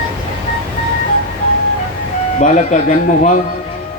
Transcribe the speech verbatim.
બાળક का जन्म हुआ